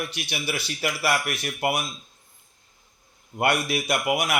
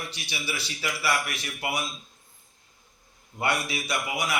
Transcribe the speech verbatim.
પછી ચંદ્ર શીતળતા આપે છે, પવન વાયુ દેવતા પવન